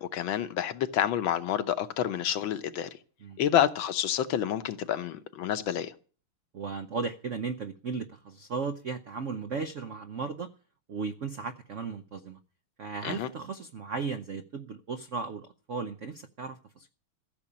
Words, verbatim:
وكمان باحب التعامل مع المرضى أكتر من الشغل الإداري. إمم. إيه بقى التخصصات اللي ممكن تبقى من مناسبة ليّا؟ هو واضح كده إن أنت بتميل لتخصصات فيها تعامل مباشر مع المرضى، ويكون ساعاتها كمان منتظمة، فهل في اهم. تخصص معين زي طِب الأسرة أو الأطفال أنت نِفْسك تعرف تفاصيله؟